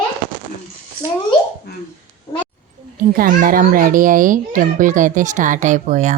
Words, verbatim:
ఇంకా అందరం రెడీ అయ్యి టెంపుల్కి అయితే స్టార్ట్ అయిపోయాం.